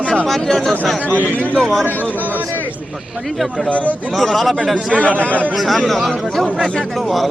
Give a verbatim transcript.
ఇంట్లో